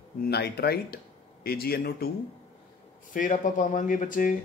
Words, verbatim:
Nitrite ए G N O two. फिर आप पावांगे बच्चे